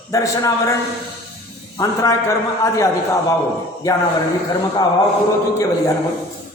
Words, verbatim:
दर्शनावरण, अंतराय कर्म आदि आदि का अभाव हो, ज्ञानावरण में कर्म का अभाव पूर्वक ही केवल ज्ञान